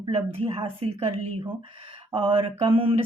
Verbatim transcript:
उपलब्धि हासिल कर ली हो और कम उम्र